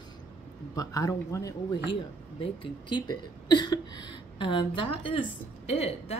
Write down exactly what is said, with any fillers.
but I don't want it over here. They can keep it. And that is it. That